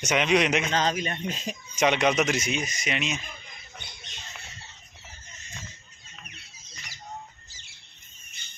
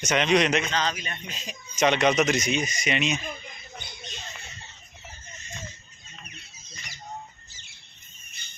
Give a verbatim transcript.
ਸਿਆਣਾ ਵੀ ਹੋ ਜਾਂਦਾ ਕਿ ਨਾ ਵੀ ਲੈਣਗੇ। ਚੱਲ ਗੱਲ ਤਾਂ ਤੇਰੀ ਸਹੀ ਸਿਆਣੀ ਹੈ।